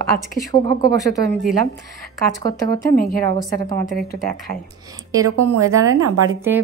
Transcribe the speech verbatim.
আজকে সৌভাগ্যবশত আমি দিলাম। কাজ করতে করতে মেঘের অবস্থাটা তোমাদের একটু দেখাই। এরকম ওয়েদারে না বাড়িতে